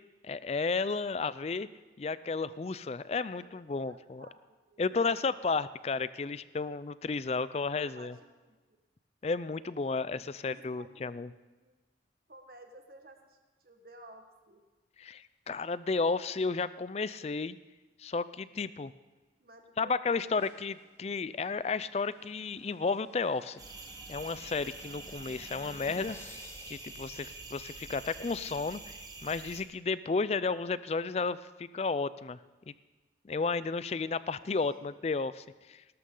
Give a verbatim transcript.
É ela, a V e aquela russa. É muito bom, pô. Eu tô nessa parte, cara, que eles estão no trisal com a resenha. É muito bom essa série do Chandler. Comédia, você já assistiu The Office? Cara, The Office eu já comecei, só que tipo, Mas sabe aquela história que, que é a história que envolve o The Office. É uma série que no começo é uma merda, que tipo você você fica até com sono, mas dizem que depois, né, de alguns episódios ela fica ótima. E eu ainda não cheguei na parte ótima do The Office.